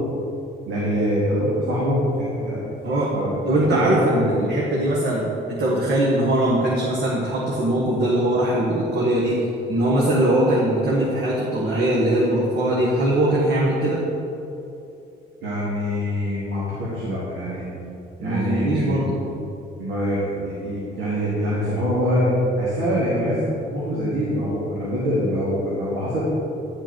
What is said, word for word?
يعني لو تنصحه في حاجه اه اه طب انت عارف ان الحته دي مثلا، انت متخيل ان هو لو ما كانش مثلا اتحط في الموقف ده اللي هو راح القريه دي، ان هو مثلا لو هو كان مكمل في حياته الطبيعيه اللي هي المرفهه دي، هل هو كان هيعمل كده؟ يعني ما اعتقدش، لا يعني. ما يعني اظنيش برضه. ما يعني يعني سبحان الله، بحسها يعني بحس موقف زي دي لو لو بجد لو لو حصل